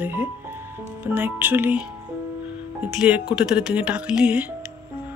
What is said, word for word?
पण ॲक्च्युली इथली एक कुठेतरी तिने टाकली आहे